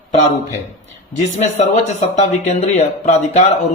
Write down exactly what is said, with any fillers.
प्रारूप है, जिसमें सर्वोच्च सत्ता विकेंद्रीय प्राधिकार और